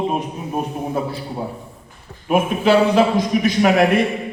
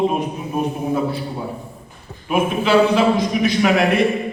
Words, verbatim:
Dostun dostluğunda kuşku var. Dostluklarımıza kuşku düşmemeli.